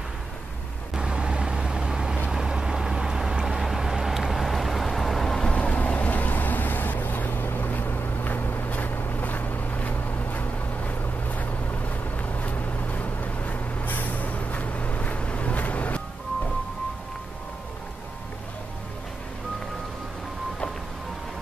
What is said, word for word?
(no speech)